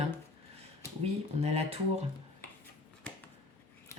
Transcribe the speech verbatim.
Oui, on a la tour.